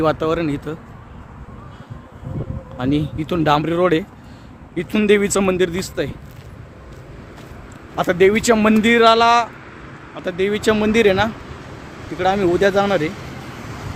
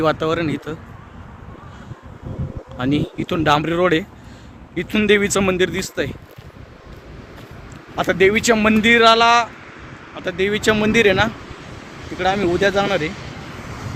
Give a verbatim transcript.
वातावरण इथं आणि इथून डांबरी रोड आहे, इथून देवीचं मंदिर दिसतंय. आता देवीच्या मंदिराला आता देवीच्या मंदिर आहे ना, तिकडे आम्ही उद्या जाणार आहे.